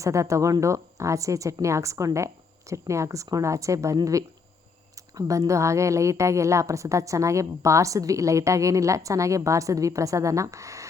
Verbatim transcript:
ಸದ ತೊಗೊಂಡು ಆಚೆ ಚಟ್ನಿ ಹಾಕ್ಸ್ಕೊಂಡೆ. ಚಟ್ನಿ ಹಾಕಿಸ್ಕೊಂಡು ಆಚೆ ಬಂದ್ವಿ. ಬಂದು ಹಾಗೆ ಲೈಟಾಗಿ ಎಲ್ಲ ಪ್ರಸಾದ ಚೆನ್ನಾಗೇ ಬಾರಿಸಿದ್ವಿ. ಲೈಟಾಗೇನಿಲ್ಲ, ಚೆನ್ನಾಗೇ ಬಾರಿಸಿದ್ವಿ ಪ್ರಸಾದನ.